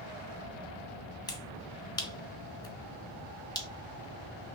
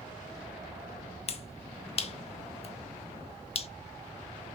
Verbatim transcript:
(no speech)